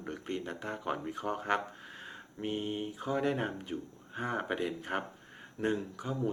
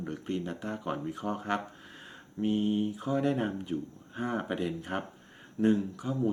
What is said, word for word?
โดย Green Data ก่อนวิเคราะห์ครับมีข้อแนะนำอยู่ห้าประเด็นครับหนึ่งข้อมูล